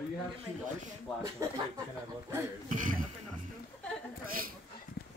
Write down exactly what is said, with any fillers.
You have two lights flashing. Can I look at yours?